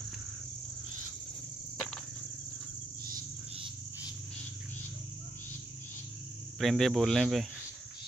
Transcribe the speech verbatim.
परिंदे बोलने पे